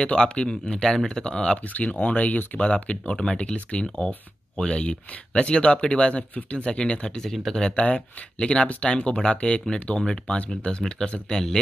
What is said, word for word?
तो आपकी ten minute तक आपकी स्क्रीन ऑन रहेगी, उसके बाद आपकी ऑटोमेटिकली स्क्रीन ऑफ हो जाएगी। वैसे तो आपके डिवाइस में फिफ्टीन सेकंड या थर्टी सेकंड तक रहता है, लेकिन आप इस टाइम को बढ़ा के एक मिनट, दो मिनट, पाँच मिनट, दस मिनट कर सकते हैं।